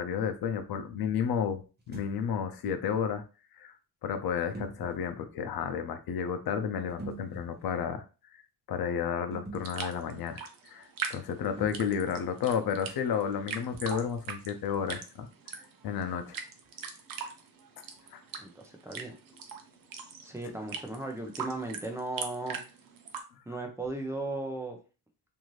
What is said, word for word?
horarios de sueño, por mínimo, mínimo siete horas para poder descansar bien, porque ajá, además que llego tarde, me levanto temprano para, para ir a dar los turnos de la mañana. Entonces trato de equilibrarlo todo, pero sí, lo, lo mínimo que duermo son siete horas, ¿no? En la noche. Entonces está bien. Sí, está mucho mejor. Yo últimamente no, no he podido